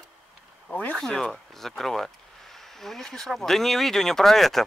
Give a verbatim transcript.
А у них Все, нет? закрывай. У них не срабатывает. Да не видео, не про это.